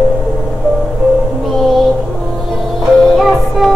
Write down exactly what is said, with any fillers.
Make me a